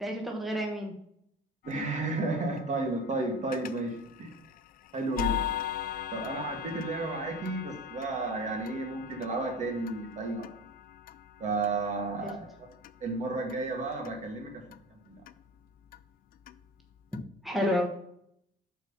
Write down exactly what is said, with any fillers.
لقيته بتاخد غيرها يمين. طيب طيب طيب ماشي. حلو جدا. طب انا عديت اللعبه معاكي بس بقى يعني ايه ممكن نلعبها تاني في اي وقت. ف المره الجايه بقى بكلمك عشان نكمل اللعبه. حلو.